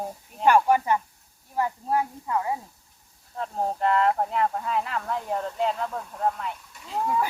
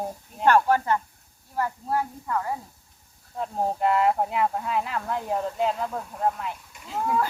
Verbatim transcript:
กินข้าวก่อนจ้ะที่ว่าสิเมื่อกินข้าวแล้วนี่ทอดหมูกะขอเนี่ยไปให้น้ำน้อยเดียวแล่นมาเบิ่งเขาทำใหม่